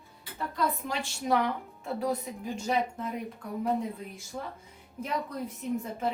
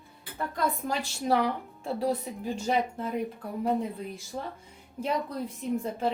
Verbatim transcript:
Така смачна та досить бюджетна рибка в мене вийшла. Дякую всім за перегляд.